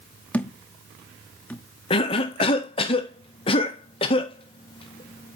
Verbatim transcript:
(no speech)